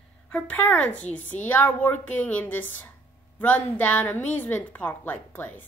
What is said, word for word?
Her parents, you see, are working in this run-down amusement park-like place.